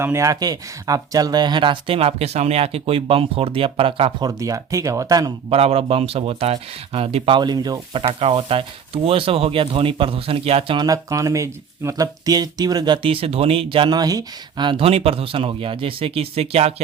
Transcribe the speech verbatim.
सामने आके आप चल रहे हैं रास्ते में, आपके सामने आके कोई बम फोड़ दिया, पटाखा फोड़ दिया, ठीक है, होता है ना, बड़ा बड़ा बम सब होता है दीपावली में जो पटाखा होता है, तो वो सब हो गया ध्वनि प्रदूषण की। अचानक कान में मतलब तेज तीव्र गति से ध्वनि जाना ही ध्वनि प्रदूषण हो गया। जैसे कि इससे क्या क्या